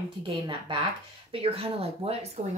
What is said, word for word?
to gain that back, but you're kind of like, what is going on?